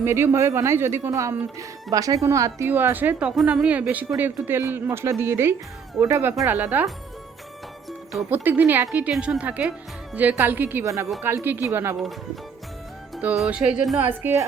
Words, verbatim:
মিডিয়ামভাবে বানাই। যদি কোনো বাসায় কোনো আত্মীয় আসে তখন আমি বেশি করে একটু তেল মশলা দিয়ে দেই, ওটা ব্যাপার আলাদা। তো প্রত্যেক দিন একই টেনশন থাকে যে কালকে কি বানাবো কালকে কি বানাবো। তো সেই জন্য আজকে